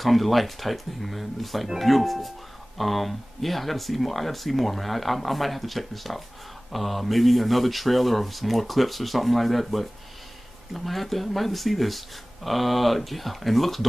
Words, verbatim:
come to life type thing, man. It's like beautiful. Um, yeah, I gotta see more. I gotta see more, man. I, I, I might have to check this out. Uh, maybe another trailer or some more clips or something like that. But I might have to, I might have to see this. Uh, yeah, and it looks dope.